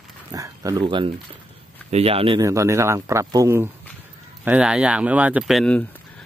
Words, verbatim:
นะก็ดูกันยาวๆนิดนึงตอนนี้กำลังปรับปรุงหลายๆอย่างไม่ว่าจะเป็น